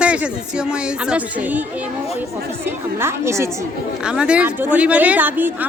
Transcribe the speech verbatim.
সপ্তাহে এসেছি সিএমও এই অফিসে আমরা এসেছি আমাদের পরিবারের দাবি